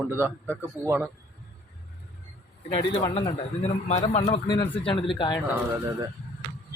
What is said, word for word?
കൊണ്ടുതാ ഇതൊക്കെ പൂവാണ്. പിന്നെ അടിയിൽ വണ്ണം കണ്ട ഇതിങ്ങനെ മരം വണ്ണം വെക്കുന്നതിനനുസരിച്ചാണ് ഇതിൽ കായ ഉണ്ടാവുക. അതെ അതെ